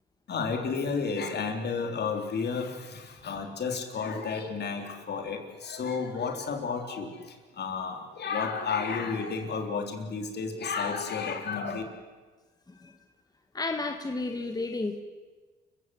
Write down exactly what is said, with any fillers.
Ah, it really is, and uh, uh, we're uh, just got that knack for it. So, what's about you? Uh, what are you reading or watching these days besides your documentary? I'm actually rereading